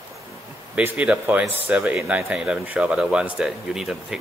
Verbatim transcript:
Basically, the points seven, eight, nine, ten, eleven, twelve are the ones that you need to take